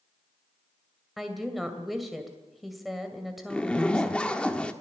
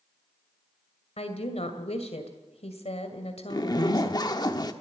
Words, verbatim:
"I do not wish it," he said in a tone of reason.